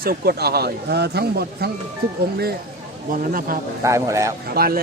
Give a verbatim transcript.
สุกดอ่อยทั้งหมดทั้งทุกองค์นี้มรณภาพตายหมดแล้วตายเลย